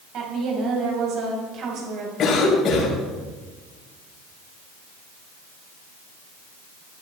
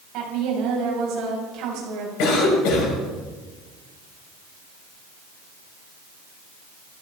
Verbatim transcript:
At Vienna, there was a counselor of the